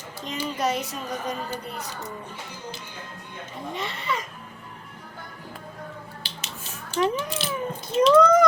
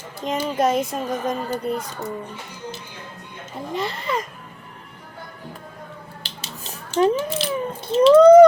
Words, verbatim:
Yan guys, ang gaganda guys. Oh. Ala! Ano? Cute!